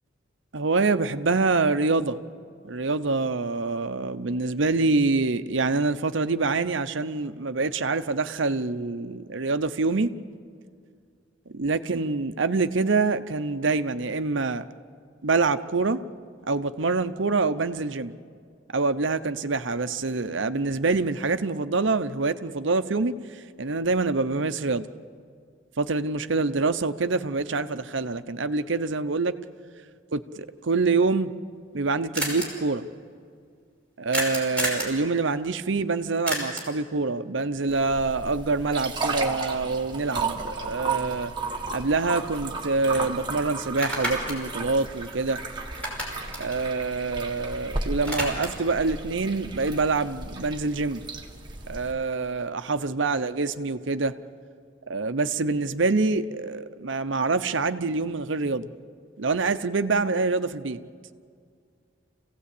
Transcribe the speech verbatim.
هواية بحبها رياضة. الرياضة بالنسبة لي، يعني أنا الفترة دي بعاني عشان ما بقتش عارف أدخل الرياضة في يومي. لكن قبل كده كان دايما يا إما بلعب كورة أو بتمرن كورة أو بنزل جيم، أو قبلها كان سباحة. بس بالنسبة لي من الحاجات المفضلة، من الهوايات المفضلة في يومي، إن أنا دايما أبقى بمارس رياضة. الفترة دي مشكلة الدراسة وكده فما بقتش عارف أدخلها، لكن قبل كده زي ما بقولك كنت كل يوم بيبقى عندي تدريب كورة. آه اليوم اللي ما عنديش فيه بنزل ألعب مع أصحابي كورة، بنزل أجر ملعب كورة ونلعب. آه قبلها كنت آه بتمرن سباحة وبدخل بطولات وكده. آه ولما وقفت بقى الاتنين بقيت بلعب، بنزل جيم. آه أحافظ بقى على جسمي وكده. آه بس بالنسبة لي آه، ما ما أعرفش أعدي اليوم من غير رياضة. لو أنا قاعد في البيت بعمل أي رياضة في البيت.